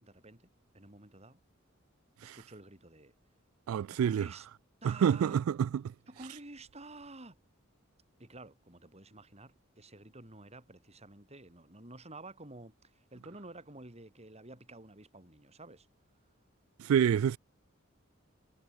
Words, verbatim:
De repente, en un momento dado, escucho el grito de... ¡Auxilio! ¡Socorrista! Y claro, como te puedes imaginar, ese grito no era precisamente... No, no, no sonaba como... El tono no era como el de que le había picado una avispa a un niño, ¿sabes? Sí, sí, sí.